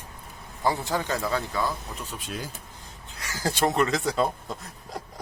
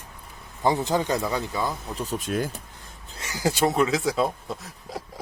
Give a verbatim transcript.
방송 촬영까지 나가니까 어쩔 수 없이 좋은 걸로 했어요.